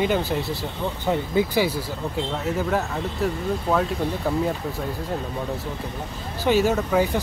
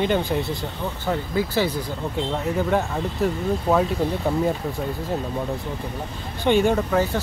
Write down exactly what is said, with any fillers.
Medium sizes sorry big sizes ஓகேங்களா. இதை விட அடுத்தது குவாலிட்டி கொஞ்சம் கம்மியாக இருக்கிற சைஸஸ் இந்த மாடல்ஸ் ஓகேங்களா. ஸோ இதோட ப்ரைஸஸ்